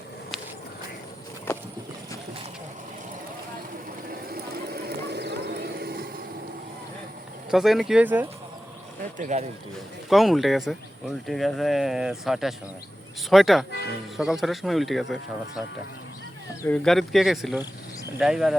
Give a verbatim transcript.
চাচা এখানে কি হয়েছে? গাড়ি উল্টে গেছে। কখন উল্টে গেছে? উল্টে গেছে ছয়টার সময়। ছয়টা? সকাল ছয়টার সময় উল্টে গেছে? সকাল ছয়টা। গাড়িতে কে কে ছিল? ড্রাইভার।